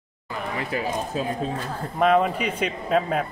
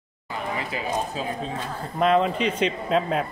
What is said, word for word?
ไม่เจอเครื่องมันเพิ่งมามาวันที่สิบแมปแมป